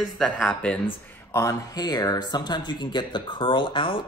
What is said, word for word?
that happens on hair, sometimes you can get the curl out